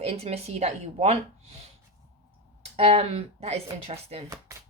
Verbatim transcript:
intimacy that you want. Um, that is interesting.